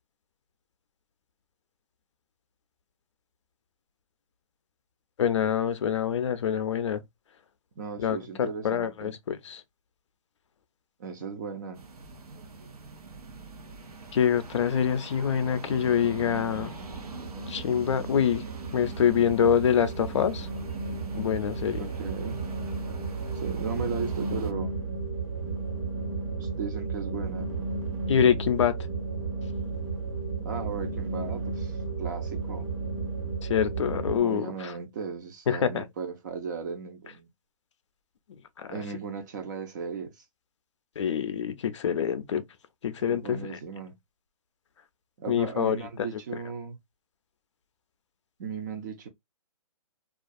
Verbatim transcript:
Suena, suena buena, suena buena. No, La voy sí, a es intentar para verla interesante. después. Esa es buena. ¿Qué otra serie así buena que yo diga chimba? Uy, me estoy viendo The Last of Us. Buena serie. Ok. Sí, no me la he visto, pero pues, dicen que es buena. Y Breaking Bad, Ah, Breaking Bad, pues, clásico. ¿cierto? Uh. Obviamente, eso no puede fallar en ningún, Ah, en sí. ninguna charla de series. Sí, qué excelente. Qué Es excelente serie. buenísima. A, Mi a mí me han favorita, yo creo. dicho, a mí me han dicho